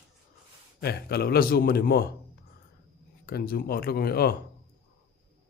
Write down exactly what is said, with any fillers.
eh kalau la zoom mani mo kan zoom out lo ko ngi o